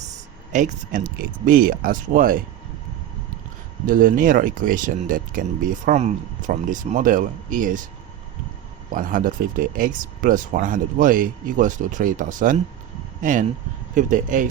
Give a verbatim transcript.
x and cake B as y. The linear equation that can be formed from this model is one hundred fifty x plus one hundred y equals to three thousand and fifty x